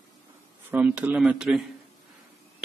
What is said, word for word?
from telemetry